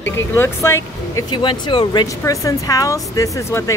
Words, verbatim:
It looks like if you went to a rich person's house, this is what they